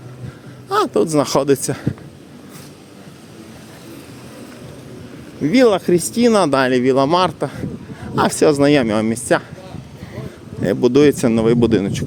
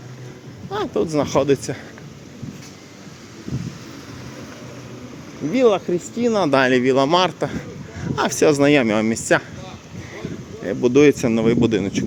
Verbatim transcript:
А тут знаходиться Вілла Христіна, далі Вілла Марта. А все знайомі вам місця. Будується новий будиночок.